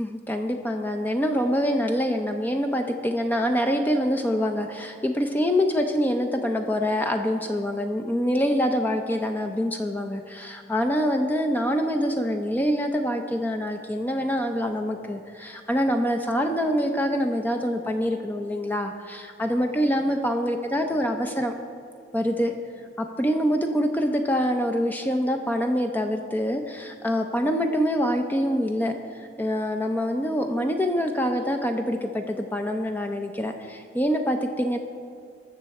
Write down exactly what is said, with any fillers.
கண்டிப்பாங்க. அந்த எண்ணம் ரொம்பவே நல்ல எண்ணம். ஏன்னு பார்த்துக்கிட்டிங்கன்னா, நெறைய பேர் வந்து சொல்வாங்க, "இப்படி சேமிச்சு வச்சு நீ என்னத்த பண்ண போற?" அப்படின்னு சொல்லுவாங்க. "நி நிலையில்லாத வாழ்க்கை தானே" அப்படின்னு சொல்வாங்க. ஆனா வந்து நானுமே தான் சொல்றேன், நிலையில்லாத வாழ்க்கை தான். நாளைக்கு என்ன வேணா ஆகலாம் நமக்கு. ஆனா நம்மள சார்ந்தவங்களுக்காக நம்ம ஏதாவது ஒண்ணு பண்ணியிருக்கணும் இல்லைங்களா? அது மட்டும் இல்லாம இப்ப அவங்களுக்கு ஏதாவது ஒரு அவசரம் வருது. அப்படிங்கும்போது குடுக்குறதுக்கான ஒரு விஷயம் தான் பணமே தவிர்த்து, அ பணம் மட்டுமே வாழ்க்கையும் இல்ல. அ நம்ம வந்து மனிதர்களுக்காக தான் கண்டுபிடிக்கப்பட்டது பணம்னு நான் நெனைக்கிறேன். ஏன்னு பார்த்துக்கிட்டிங்க